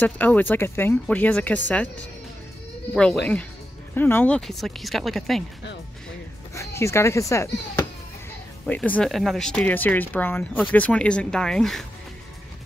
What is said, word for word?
That, oh, it's like a thing? What, he has a cassette? Whirlwing. I don't know, look, it's like he's got like a thing. Oh, weird. He's got a cassette. Wait, this is a, another Studio Series Braun. Look, this one isn't dying.